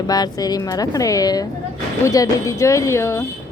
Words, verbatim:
બાર શેરીમાં રખડે. પૂજા દીદી જોઈ લ્યો.